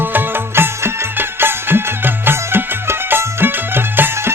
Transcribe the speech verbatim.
(no speech)